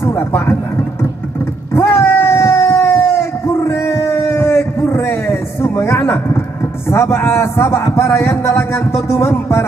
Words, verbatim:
sulla panna. Hei, kurre, kurre, sumangana. Sabaa, sabaa para yan nalangan to tumam para.